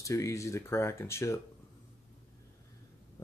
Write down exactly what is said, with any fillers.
It's too easy to crack and chip.